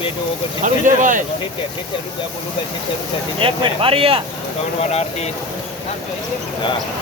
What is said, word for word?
એક મિનિટ મારી ત્રણ વાર આરતી